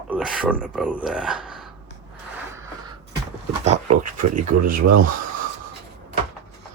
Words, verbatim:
the front about there. The back looks pretty good as well.